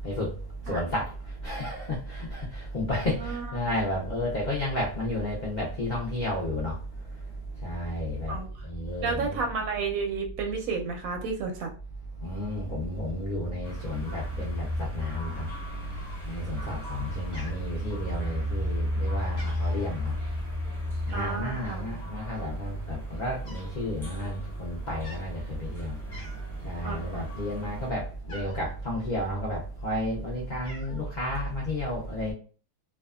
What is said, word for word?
ไปฝึกสวนสัตว์คงไปได้แบบเออแต่ก็ยังแบบมันอยู่ในเป็นแบบที่ท่องเที่ยวอยู่เนาะใช่แบบแล้วได้ทำอะไรเป็นพิเศษไหมคะที่สวนสัตว์อืมผมผมอยู่ในสวนแบบเป็นแบบสัตว์น้ำครับในสวนสัตว์ของเชียงใหม่มีอยู่ที่เดียวเลยที่เรียกว่าเขาเรียกครับหน้าหน้าหน้านะครับแบบแบบก็มีชื่อน่าคนไปก็น่าจะเคยไปเที่ยวใช่แบบเรียนมาก็แบบเกี่ยวกับท่องเที่ยวเนาะก็แบบคอยบริการลูกค้ามาเที่ยวอะไร